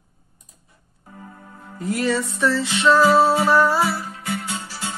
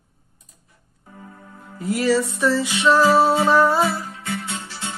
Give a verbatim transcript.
Jesteś szalona.